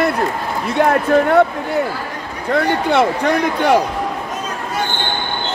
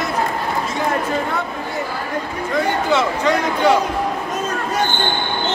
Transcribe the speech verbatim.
You gotta turn up and in. Turn the throw, turn the throw.